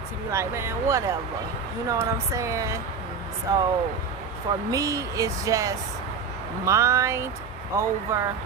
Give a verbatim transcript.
to be like, man, whatever. You know what I'm saying? Mm-hmm. So for me, it's just mind over